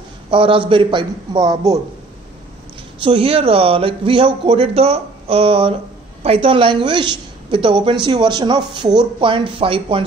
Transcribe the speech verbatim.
uh, Raspberry Pi uh, board. So here uh, like we have coded the uh, Python language with the OpenCV version of four point five point